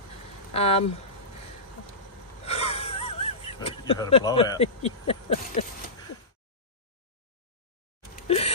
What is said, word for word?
Um, you had a blowout. Yeah.